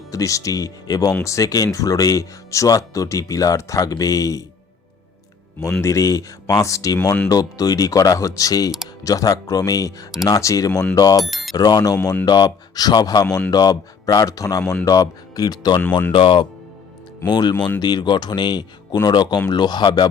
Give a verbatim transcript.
বত্রিশটি এবং সেকেন্ড ফ্লোরে চুয়াত্তরটি পিলার থাকবে। মন্দিরে পাঁচটি মণ্ডপ তৈরি করা হচ্ছে, যথাক্রমে নাচের মণ্ডপ, রণ মণ্ডপ, সভা মণ্ডপ, প্রার্থনা মণ্ডপ, কীর্তন মণ্ডপ। মূল মন্দির গঠনে কোনো রকম লোহা